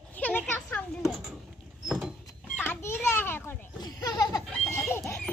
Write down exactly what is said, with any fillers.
এখানে কাজ সামনে নেই। কাদি রে হ্যাঁ করে।